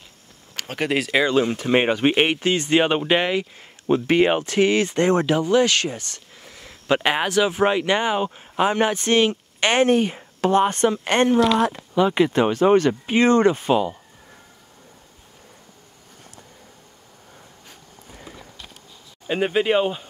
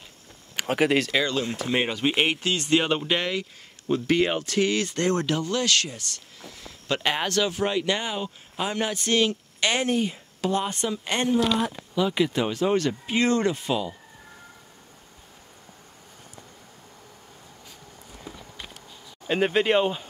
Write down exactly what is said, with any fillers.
Look at these heirloom tomatoes. We ate these the other day with B L Ts. They were delicious. But as of right now, I'm not seeing any blossom end rot. Look at those. Those are beautiful. In the video